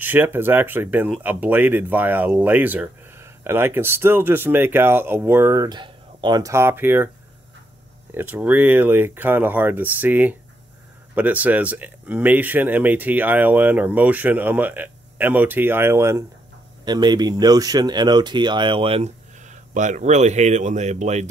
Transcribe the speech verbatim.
chip has actually been ablated via a laser. And I can still just make out a word on top here. It's really kind of hard to see. But it says Mation, M A T I O N, or Motion, M O T I O N. And maybe Notion, N O T I O N. But really hate it when they ablate